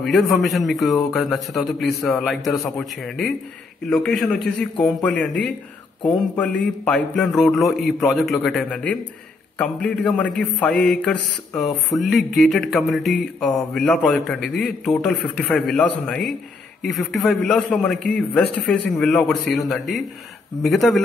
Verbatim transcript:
Video information మీకు నచ్చితే please like ద్వారా సపోర్ట్ చేయండి. ఈ లొకేషన్ వచ్చేసి కోంపల్లి అండి. కోంపల్లి పైప్ లైన్ రోడ్ లో ఈ ప్రాజెక్ట్ లొకేట్ అయిందండి. కంప్లీట్ గా మనకి five acres fully gated community villa project అండి. ఇది టోటల్ ఫిఫ్టీ ఫైవ్ విల్లాస్ ఉన్నాయి. ఈ ఫిఫ్టీ ఫైవ్ విల్లాస్ లో మనకి వెస్ట్ ఫేసింగ్ విల్లా ఒకటి సేల్ ఉందండి. మిగతా